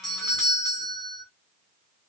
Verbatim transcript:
(no speech)